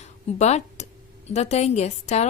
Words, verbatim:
But the thing is, tarot